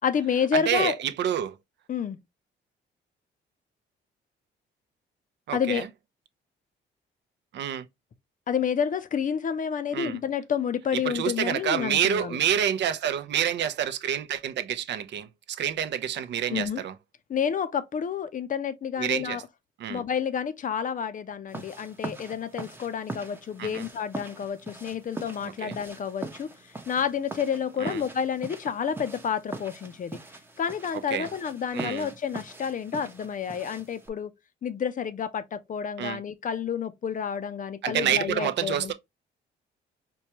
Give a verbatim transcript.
అది అంటే మేజర్‌గా ఇప్పుడు హ్మ్. అది ఓకే. మే హ్మ్. అది మేజర్‌గా స్క్రీన్ సమయం అనేది హ్మ్. ఇంటర్నెట్‌తో ముడిపడి ఇప్పుడు చూస్తే ఉంటుందని గనక మీరు నేననుకున్నాను. మీరేం చేస్తారు? మీరేం చేస్తారు స్క్రీన్ టైమ్ తగ్గించడానికి? స్క్రీన్ టైమ్ తగ్గించడానికి మీరేం హుహు. చేస్తారు? నేను ఒకప్పుడు ఇంటర్నెట్‌ని గాని, మీరేం నా చేస్ హ్మ్. మొబైల్‌ని గాని చాలా వాడేదాన్నండి. అంటే ఏదన్నా తెలుసుకోవడానికవ్వచ్చు, హుహు. గేమ్స్ ఆడడానికవ్వచ్చు, స్నేహితులతో ఓకే. మాట్లాడడానికవ్వచ్చు, నా దినచర్యలో కూడా హ్మ్. మొబైల్ అనేది చాలా పెద్ద పాత్ర పోషించేది. కానీ దాని ఓకే. తర్వాత నాకు దానివల్ల హ్మ్. వచ్చే నష్టాలేంటో అర్థమయ్యాయి. అంటే ఇప్పుడు నిద్ర సరిగ్గా పట్టకపోవడం హ్మ్. గానీ, కళ్ళు నొప్పులు రావడం గానీ, అంటే కళ్ళు నైట్ డ్రై పూట మొత్తం అయిపోవడం. చూస్తూ